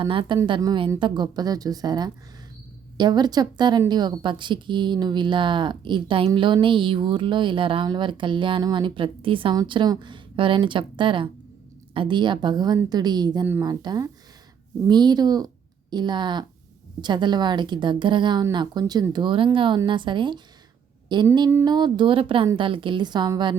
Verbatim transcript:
సనాతన ధర్మం ఎంత గొప్పదో చూసారా. ఎవరు చెప్తారండి ఒక పక్షికి నువ్వు ఇలా ఈ టైంలోనే ఈ ఊర్లో ఇలా రాములవారి కళ్యాణం అని ప్రతి సంవత్సరం ఎవరైనా చెప్తారా? అది ఆ భగవంతుడి ఇదన్నమాట. మీరు ఇలా చదలవాడికి దగ్గరగా ఉన్నా కొంచెం దూరంగా ఉన్నా సరే ఎన్నెన్నో దూర ప్రాంతాలకు వెళ్ళి స్వామివారిని